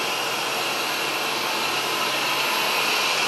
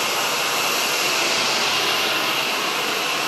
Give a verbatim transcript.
(no speech)